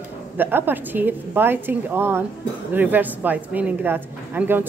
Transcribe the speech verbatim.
the upper teeth biting on the reverse bite, meaning that I'm going